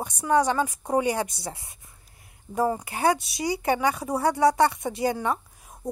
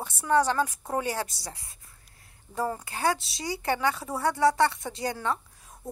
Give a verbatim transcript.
خصنا زعما نفكروا ليها بزاف. دونك هادشي كناخذوا هاد لا طارت ديالنا